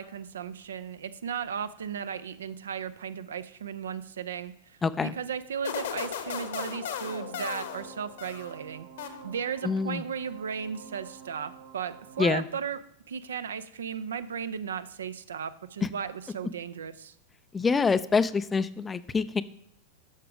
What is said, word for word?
consumption. It's not often that I eat an entire pint of ice cream in one sitting Okay. because I feel as if ice cream is one of these foods that are self-regulating. There's a Mm. point where your brain says stop, but for the Yeah. butter pecan ice cream, my brain did not say stop, which is why it was so dangerous. Yeah, especially since you like pecan